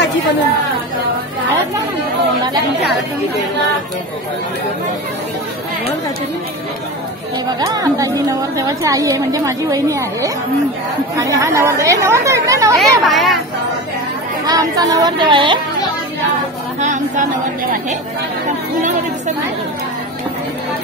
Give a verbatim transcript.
भाजी बनवून हळद हे बघा, आता ही नवरदेवाची आई आहे म्हणजे माझी वहिनी आहे आणि हा नवरदेव नवरदेव नवरदेव बाया हा आमचा नवरदेव आहे. हा आमचा नवरदेव आहे. पुण्यामध्ये दिसत नाही.